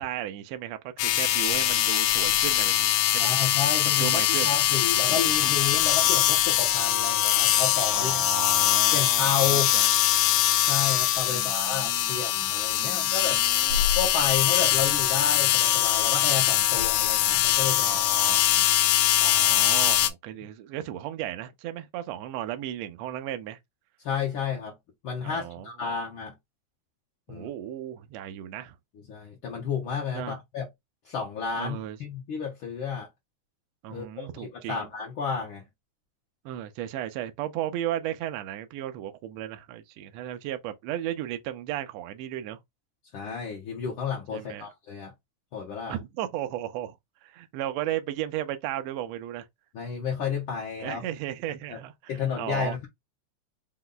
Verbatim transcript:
ได้อะไรอย่างนี้ใช่ไหมครับก็คือแค่บิวให้มันดูสวยขึ้นอะไรอย่างนี้ใช่ไหมใช่ดูใหม่ขึ้นสีแล้วก็รีวิวแล้วก็เปลี่ยนพวกสุขภัณฑ์อะไรอย่างเงี้ยเอาของเปลี่ยนเตาใช่ครับเตาไฟฟ้าเปลี่ยนอะไรเงี้ยถ้าแบบทั่วไปถ้าแบบเราอยู่ได้สบายๆแล้วก็แอร์สองตัวอะไรอย่างเงี้ยมันก็เลยอ๋ออ๋อก็ถือก็ถือว่าห้องใหญ่นะใช่ไหมก็สองห้องนอนแล้วมีหนึ่งห้องนั่งเล่นไหมใช่ใช่ครับมันห้าสิบตารางอ่ะโอ้โหใหญ่อยู่นะใช่แต่มันถูกมากเลยนะแบบสองล้านที่แบบซื้ออ่ะเออถูกจริงสามล้านกว่าไงเออใช่ใช่ใช่เพราะพอพี่ว่าได้แค่ขนาดนั้นพี่ก็ถือว่าคุ้มเลยนะจริงถ้าเทียบแบบแล้วจะอยู่ในตรงย่านของไอ้นี่ด้วยเนาะใช่ทีมอยู่ข้างหลังโพไซดอนเลยอ่ะโหดปะล่ะโอ้โหเราก็ได้ไปเยี่ยมเทพเจ้าด้วยบอกไม่รู้นะไม่ไม่ค่อยได้ไปแล้วเป็นถนนใหญ่